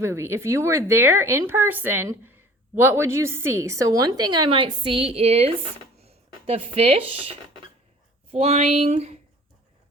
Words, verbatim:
movie. If you were there in person, what would you see? So one thing I might see is the fish flying